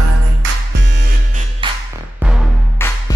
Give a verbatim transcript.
(no speech)